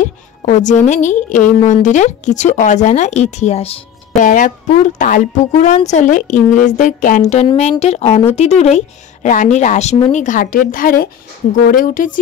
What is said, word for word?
ও জেনে নিই এই মন্দিরের কিছু অজানা ইতিহাস। ব্যারাকপুর তালপুকুর অঞ্চলে ইংরেজদের ক্যান্টনমেন্টের অনতি দূরেই রানী রাসমণি ঘাটের ধারে গড়ে উঠেছিল